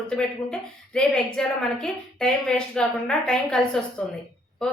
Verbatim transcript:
గుర్తుపెట్టుకుంటే రేపు ఎగ్జామ్లో మనకి టైం వేస్ట్ కాకుండా టైం కలిసి వస్తుంది.